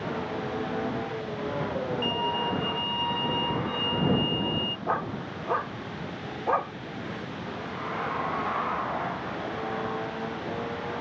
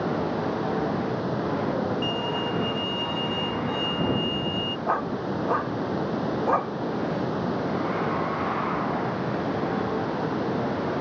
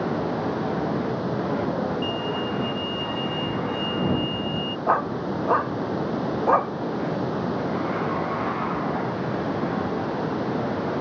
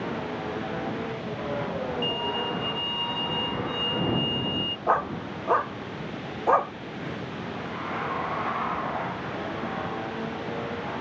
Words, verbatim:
(no speech)